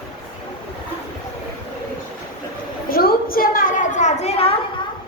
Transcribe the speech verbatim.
રૂપ છે મારા જાજેરા,